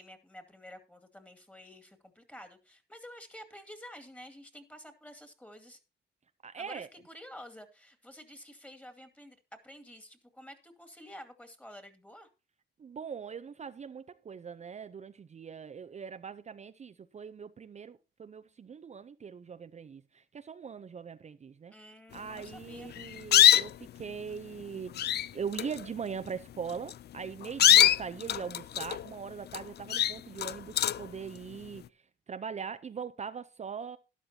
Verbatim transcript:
minha, minha primeira conta também foi, foi complicado. Mas eu acho que é aprendizagem, né? A gente tem que passar por essas coisas. Agora eu É, fiquei curiosa. Você disse que fez jovem aprendi- aprendiz. Tipo, como é que tu conciliava com a escola? Era de boa? bom, eu não fazia muita coisa, né, durante o dia. Eu, eu era basicamente isso. Foi o meu primeiro, foi o meu segundo ano inteiro Jovem Aprendiz, que é só um ano Jovem Aprendiz, né? Hum, não sabia. Aí eu fiquei, eu ia de manhã pra escola, aí meio-dia eu saía ia almoçar, uma hora da tarde eu tava no ponto de ônibus pra eu poder ir trabalhar e voltava só